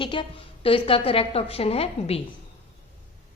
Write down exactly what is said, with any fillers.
ठीक है, तो इसका करेक्ट ऑप्शन है बी।